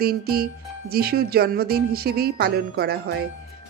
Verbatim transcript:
দিনটি যিশুর জন্মদিন হিসেবেই পালন করা হয়।